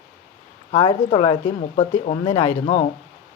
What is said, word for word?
ആയിരത്തി തൊള്ളായിരത്തി മുപ്പത്തി ഒന്നിനായിരുന്നു.